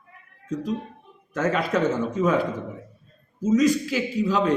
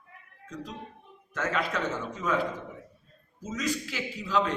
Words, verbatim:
কিন্তু তাদেরকে আটকাবে কেন? কীভাবে আটকাতে পারে? পুলিশকে কিভাবে